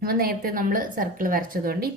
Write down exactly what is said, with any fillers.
അപ്പോൾ നേരത്തെ നമ്മൾ സർക്കിൾ വരച്ചതുകൊണ്ട്